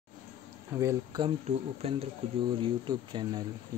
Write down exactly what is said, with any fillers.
Welcome to Upendra Kujur YouTube channel.